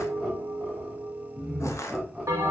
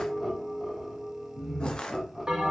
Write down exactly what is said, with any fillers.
(no speech)